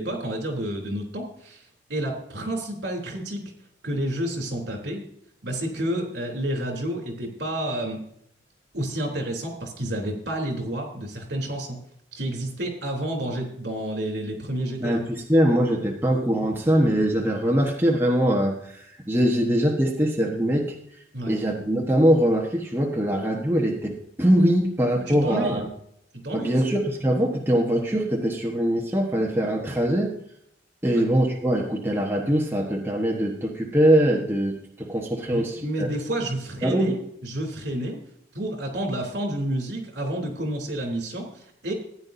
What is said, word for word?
époque, on va dire, de, de notre temps. Et la principale critique que les jeux se sont tapés, bah, c'est que euh, les radios n'étaient pas euh, aussi intéressantes parce qu'ils n'avaient pas les droits de certaines chansons qui existaient avant dans, G- dans les, les- les premiers G T A. Ben, tu sais, moi, j'étais pas au courant de ça, mais j'avais remarqué vraiment. euh, j'ai j'ai déjà testé ces remakes et Ouais. j'avais notamment remarqué, tu vois, que la radio, elle était pourrie par Tu rapport t'ennuies. à. Tu Ah, t'ennuies. bien sûr, parce qu'avant, tu étais en voiture, tu étais sur une mission, il fallait faire un trajet. Et Ouais. bon, tu vois, écouter la radio, ça te permet de t'occuper, de te concentrer aussi. Mais des fois, je Ah oui. freinais, je freinais pour attendre la fin d'une musique avant de commencer la mission. Et